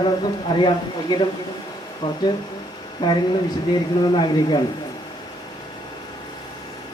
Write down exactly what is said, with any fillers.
എല്ലാവർക്കും അറിയാം. എങ്കിലും കുറച്ച് കാര്യങ്ങൾ വിശദീകരിക്കണമെന്ന് ആഗ്രഹിക്കുകയാണ്.